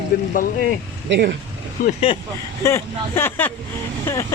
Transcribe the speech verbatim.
Bimbang eh.